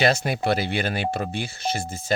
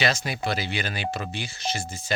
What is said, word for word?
Чесний перевірений пробіг шістдесят